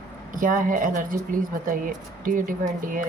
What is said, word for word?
क्या है allergy please बताइए। Dear divine dear